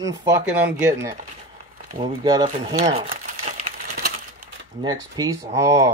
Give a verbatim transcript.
And fucking I'm getting it. What we got up in here? Next piece. Oh.